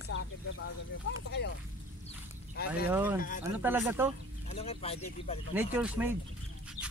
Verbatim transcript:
Sa akin na bago sabi, paano kayo? Ayun, ano talaga to? Ano nga pwede, di ba? Nature's made.